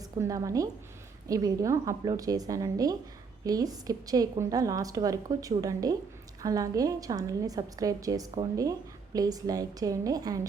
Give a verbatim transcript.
చేసుకుందామని ఈ video upload చేశానండి. ప్లీజ్ స్కిప్ చేయకుండా లాస్ట్ వరకు చూడండి. అలాగే ఛానల్ని సబ్స్క్రైబ్ చేసుకోండి. ప్లీజ్ లైక్ చేయండి అండ్